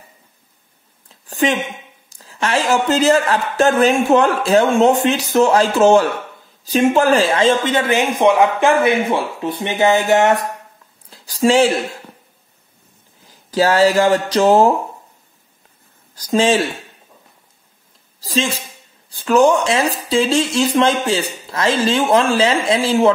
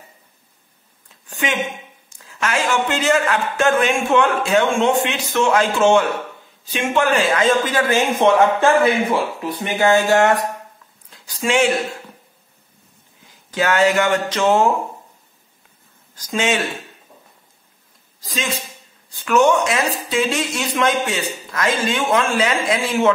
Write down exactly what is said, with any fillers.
Fifth, I appear after rainfall, have no feet so I crawl. Simple है, I appear rainfall after rainfall, तो उसमें क्या आएगा? Snail. क्या आएगा बच्चों? Snail. Sixth, slow and steady is my pace. I live on land and in water.